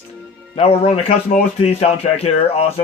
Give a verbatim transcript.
Now we're running a custom O S T soundtrack here. Awesome.